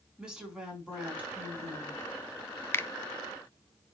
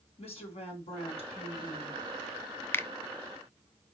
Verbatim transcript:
Mister Van Brandt came in.